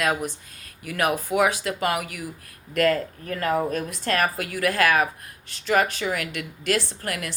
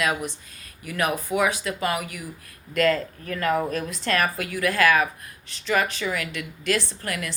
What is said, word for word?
that was, you know, forced upon you, that, you know, it was time for you to have structure and the discipline and